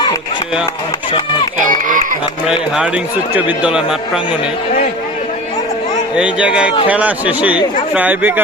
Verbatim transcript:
হচ্ছে অনুষ্ঠান হচ্ছে আমাদের ধামরাই হার্ডিংস উচ্চ বিদ্যালয় মাঠ প্রাঙ্গণে। এই জায়গায় খেলা শেষে ট্রাইবেকার